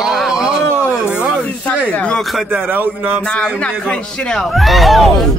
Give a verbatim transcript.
Oh, oh, oh shit. We gonna cut that out, you know what I'm nah, saying? Nah, we not cutting shit out. Oh.